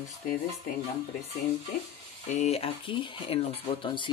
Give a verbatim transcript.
Ustedes tengan presente eh, aquí en los botoncitos.